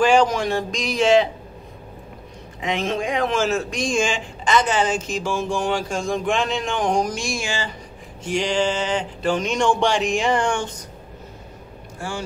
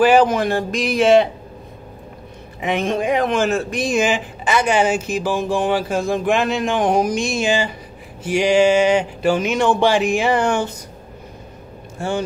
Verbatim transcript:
Where I wanna be at, ain't where I wanna be at. I gotta keep on going cause I'm grinding on me, yeah. Yeah, don't need nobody else. I don't